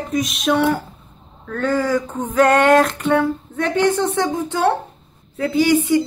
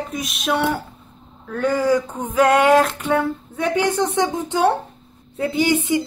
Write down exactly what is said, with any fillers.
Épluchons le couvercle. Vous appuyez sur ce bouton. Vous appuyez ici